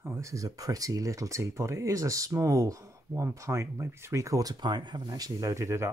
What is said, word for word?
Oh, this is a pretty little teapot. It is a small one pint, maybe three quarter pint. I haven't actually loaded it up.